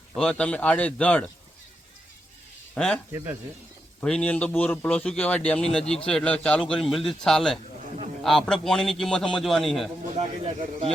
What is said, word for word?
હવે તમે આડે ધડ હે કેટલા છે ભાઈ ની અંદર બોર પેલો શું કહેવાય ડેમની નજીક છે એટલે ચાલુ કરીને મિલ દી ચાલે આપણે પાણીની કિંમત સમજવાની છે